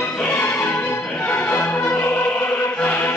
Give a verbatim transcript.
(no speech)